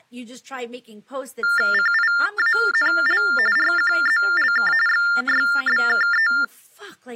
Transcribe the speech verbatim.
you just try making posts that say, I'm a coach, I'm available, who wants my discovery call? And then you find out, oh, fuck, like,